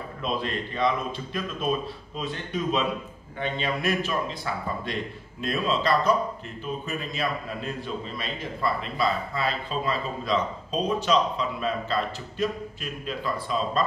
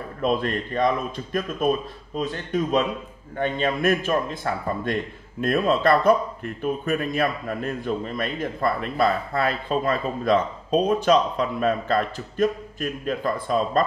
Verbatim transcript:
đò gì thì alo trực tiếp cho tôi, tôi sẽ tư vấn anh em nên chọn cái sản phẩm gì. Nếu mà cao cấp thì tôi khuyên anh em là nên dùng cái máy điện thoại đánh bài hai không hai không giờ, hỗ trợ phần mềm cài trực tiếp trên điện thoại sờ Bắc